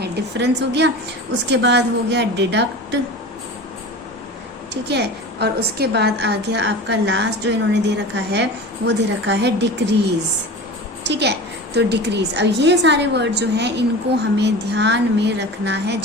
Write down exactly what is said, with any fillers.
Difference हो गया, उसके बाद हो गया डिडक्ट, ठीक है, और उसके बाद आ गया आपका लास्ट जो इन्होंने दे रखा है वो दे रखा है डिक्रीज, ठीक है, तो डिक्रीज। अब ये सारे वर्ड जो हैं इनको हमें ध्यान में रखना है